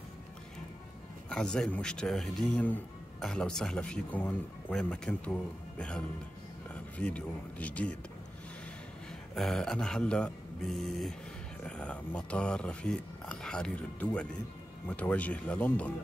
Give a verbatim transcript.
أعزائي المشاهدين، أهلا وسهلا فيكم وين ما كنتوا بهالفيديو الجديد. أنا هلأ بمطار رفيق الحرير الدولي متوجه للندن.